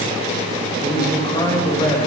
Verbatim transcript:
It is a cry of the